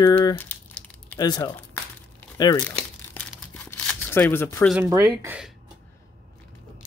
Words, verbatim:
Sure as hell. There we go. Looks like it was a prison break.